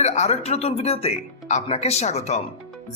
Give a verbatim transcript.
আরো একটি নতুন ভিডিওতে আপনাকে স্বাগতম।